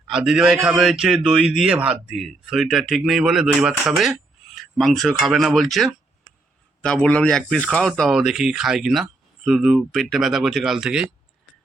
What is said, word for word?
আর দিদিভাই খাবে হচ্ছে দই দিয়ে ভাত দিয়ে, শরীরটা ঠিক নেই বলে দই ভাত খাবে, মাংস খাবে না বলছে। তা বললাম যে এক পিস খাও, তাও দেখি খায় কিনা, শুধু পেটটা ব্যথা করছে কাল থেকেই।